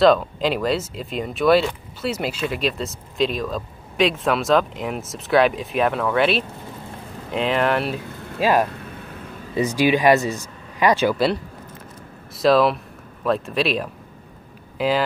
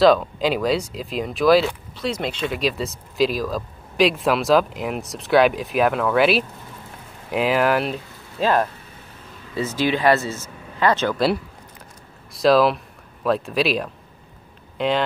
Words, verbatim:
So, anyways, if you enjoyed, please make sure to give this video a big thumbs up and subscribe if you haven't already. And, yeah, this dude has his hatch open, so like the video. And